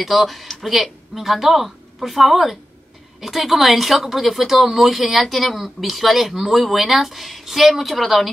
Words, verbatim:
todo, porque me encantó, por favor. Estoy como en shock porque fue todo muy genial, tiene visuales muy buenas. Sí hay mucho protagonismo